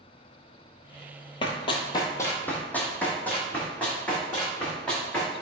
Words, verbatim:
(no speech)